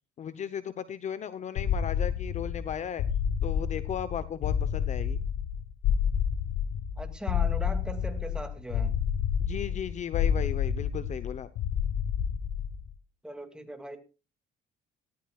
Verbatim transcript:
विजय सेतुपति जो है ना, उन्होंने ही महाराजा की रोल निभाया है। तो वो देखो आप, आपको बहुत पसंद आएगी। अच्छा, अनुराग कश्यप के साथ जो है। जी जी जी, वही वही वही, बिल्कुल सही बोला। चलो ठीक है भाई।